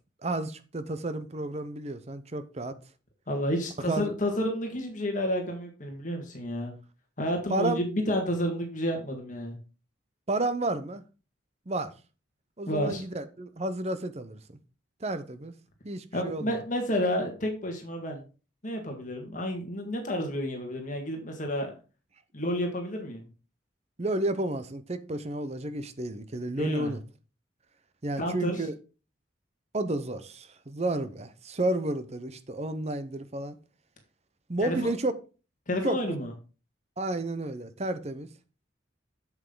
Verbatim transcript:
Azıcık da tasarım programı biliyorsan çok rahat. Allah hiç tasar Bakan tasarımdaki hiçbir şeyle alakam yok benim biliyor musun ya? Hayatım boyunca param bir tane tasarımlık bir şey yapmadım yani. param var mı? Var. O zaman Var. gidersin hazır aset alırsın. Tertemiz. Hiçbir Ya şey me- olmaz. mesela tek başıma ben ne yapabilirim? Hangi, ne ne tarz bir oyun yapabilirim? Yani gidip mesela LoL yapabilir miyim? LoL yapamazsın. Tek başına olacak iş değil bir kere. Değil LoL'ü mi? unut. Yani Counter. çünkü o da zor. Zor be. Server'dır işte online'dır falan. Mobile Telefon çok telefon çok oyunu güzel. mu? Aynen öyle. Tertemiz.